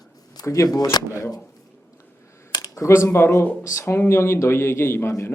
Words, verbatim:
그게 무엇인가요? 그것은 바로 성령이 너희에게 임하면